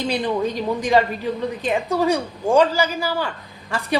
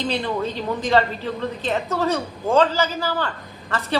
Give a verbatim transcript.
Menu এই যে মন্দির আর ভিডিওগুলো দেখে এত মানে বড় লাগে না আমার। আজকে